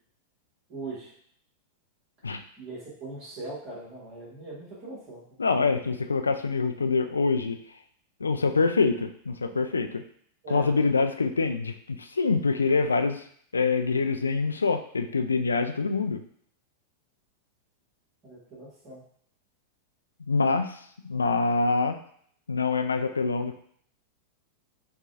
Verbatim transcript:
hoje. E aí você põe um céu, cara, não, é, é muita apelação. Não, é que você colocasse o nível de poder hoje, um céu perfeito, um céu perfeito. Com é. as habilidades que ele tem, de, sim, porque ele é vários é, guerreiros em um só. Ele tem o D N A de todo mundo. É apelação. Mas, mas, não é mais apelão